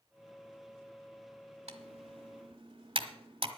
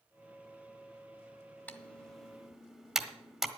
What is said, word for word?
(no speech)